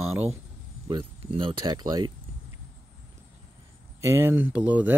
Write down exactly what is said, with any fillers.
model with no tech light. And below that,